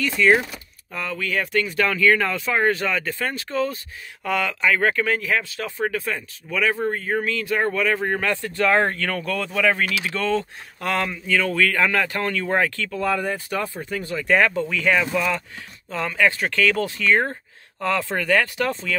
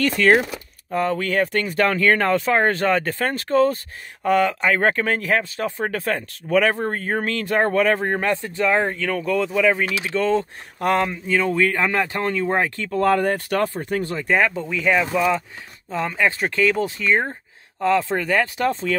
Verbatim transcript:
here. Uh, we have things down here. Now, as far as uh, defense goes, uh, I recommend you have stuff for defense. Whatever your means are, whatever your methods are, you know, go with whatever you need to go. Um, you know, we I'm not telling you where I keep a lot of that stuff or things like that, but we have uh, um, extra cables here uh, for that stuff. We have